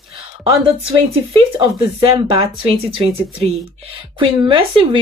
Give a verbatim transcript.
On the twenty-fifth of December twenty twenty-three, Queen Mercy